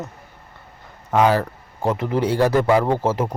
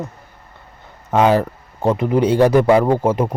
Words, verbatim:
আর কত দূর এগাতে পারবো, কতক্ষণ